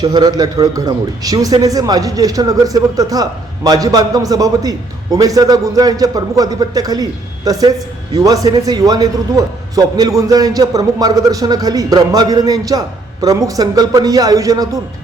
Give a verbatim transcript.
शहरातल्या ठळक घडामोडी. शिवसेनेचे माजी ज्येष्ठ नगरसेवक तथा माजी बांधकाम सभापती उमेशदादा गुंजाळ यांच्या प्रमुख आधिपत्याखाली तसेच युवा सेनेचे युवा नेतृत्व स्वप्नील गुंजाळ यांच्या प्रमुख मार्गदर्शनाखाली ब्रह्मावीरन यांच्या प्रमुख संकल्पनीय आयोजनातून